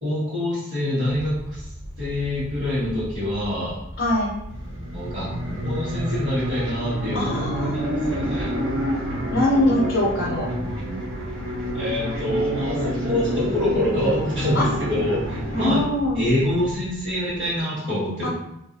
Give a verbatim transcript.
高校生、大学生ぐらいの時は、もう学校の先生になりたいなっていうのがあったんですよね。何の教科の？えっと、まあ、そこはちょっとコロコロ変わってたんであ、すけど、まあ、おお。英語の先生やりたいなとか思ってる